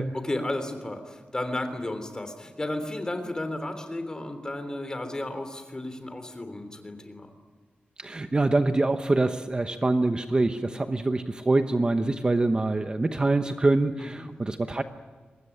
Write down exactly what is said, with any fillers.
Okay, alles super. Dann merken wir uns das. Ja, dann vielen Dank für deine Ratschläge und deine, ja, sehr ausführlichen Ausführungen zu dem Thema. Ja, danke dir auch für das, äh, spannende Gespräch. Das hat mich wirklich gefreut, so meine Sichtweise mal, äh, mitteilen zu können und das mal